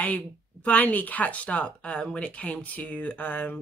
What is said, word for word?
I finally catched up um, when it came to um,